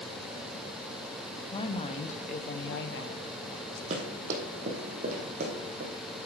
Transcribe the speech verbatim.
My mind is in my head.